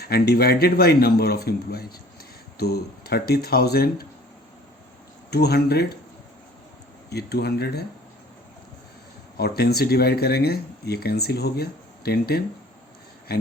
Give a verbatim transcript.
and divided by number of employees. तो thirty thousand two hundred, ये two hundred है और टेन से डिवाइड करेंगे, ये कैंसिल हो गया, टेन टेन